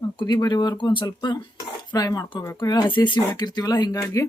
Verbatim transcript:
ಕುದಿ ಬರೋವರೆಗೂ ಒಂದು ಸ್ವಲ್ಪ ಫ್ರೈ ಮಾಡ್ಕೋಬೇಕು. ಹಸಿ ಹಸಿ ಹಾಕಿರ್ತೀವಲ್ಲ, ಹಿಂಗಾಗಿ